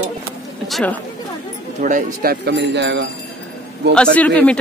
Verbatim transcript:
अच्छा, थोड़ा इस टाइप का मिल जाएगा। अस्सी रुपए मीटर।